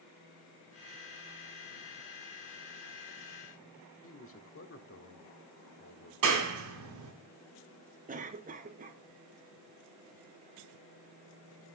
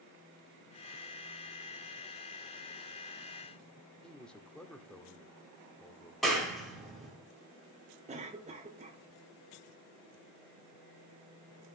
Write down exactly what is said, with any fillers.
He was a clever fellow.